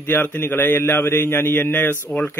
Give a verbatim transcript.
വിദ്യാർത്ഥിനികളെ എല്ലാവരെയും ഞാൻ ഈ എൻ എ എസ് ഓൾ